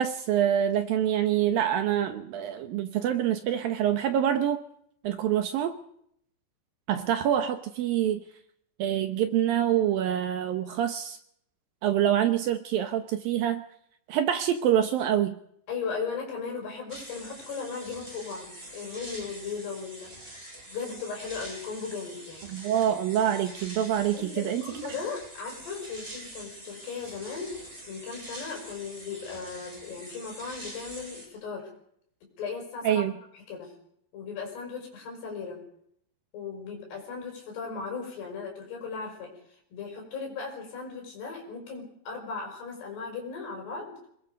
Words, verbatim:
بس آه، لكن يعني لا انا ب- الفطار بالنسبه لي حاجه حلوه. بحب برضو الكرواسون، افتحه احط فيه آه، جبنه و- وخس، او لو عندي تركي احط فيها. بحب احشي الكرواسون قوي. ايوه ايوه، انا كمان وبحبه جدا، بحط كل انواع الجبن فوق بعض، الرومي والبيضه وال بجد بتبقى حلوه قوي، كومبو جامد يعني. الله الله عليكي، برافو عليكي انت كده، انت الكومبو كده. ده، عارفه في في كان في تركيا زمان من كام سنه، كان بيبقى يعني في مطاعم بتعمل فطار، بتلاقيها الساعه سبعة ايوه. الصبح كده، وبيبقى ساندوتش بخمسة ليرة، وبيبقى ساندوتش فطار معروف يعني، أنا تركيا كلها عارفاه. بيحطوا لك بقى في الساندوتش ده ممكن اربع او خمس انواع جبنه على بعض،